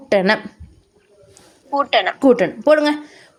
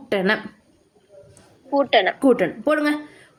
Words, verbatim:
கூட்டணம் கூட்டணம் கூட்டணம் போடுங்க.